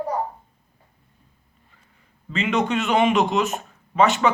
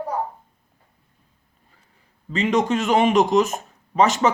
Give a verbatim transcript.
bin dokuz yüz on dokuz Başbakan